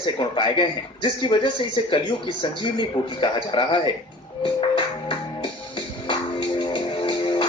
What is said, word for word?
से गुण पाए गए हैं, जिसकी वजह से इसे कलियुग की संजीवनी बूटी कहा जा रहा है।